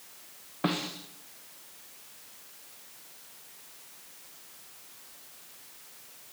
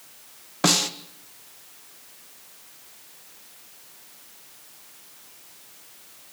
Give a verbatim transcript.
(no speech)